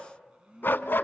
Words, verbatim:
(no speech)